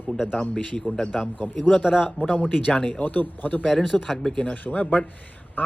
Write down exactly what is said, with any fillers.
কোনটার দাম বেশি কোনটার দাম কম এগুলো তারা মোটামুটি জানে, অত হয়তো প্যারেন্টসও থাকবে কেনার সময়, বাট